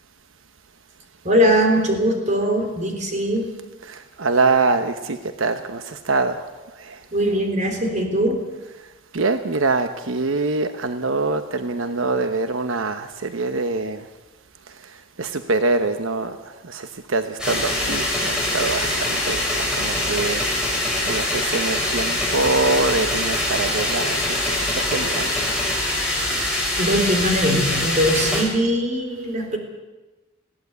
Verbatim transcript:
Hola, mucho gusto, Dixie. Hola, Dixie, ¿qué tal? ¿Cómo has estado? Muy bien, gracias. ¿Y tú? Bien, mira, aquí ando terminando de ver una serie de, de superhéroes, ¿no? No sé si te has visto Loki, si me ha gustado bastante, como que como que si en el tiempo de tienes para verla, ¿qué cuentas? Creo que no la he visto, pero sí vi las películas